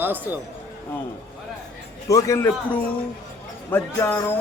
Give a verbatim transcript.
వాస్తవం. టోకెన్లు ఎప్పుడు మధ్యాహ్నం